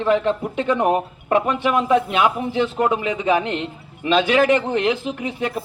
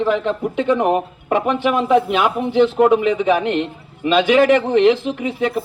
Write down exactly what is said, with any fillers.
వారి యొక్క పుట్టుకను ప్రపంచమంతా జ్ఞాపం చేసుకోవడం లేదు, కానీ నజరేయుడగు యేసుక్రీస్తు యొక్క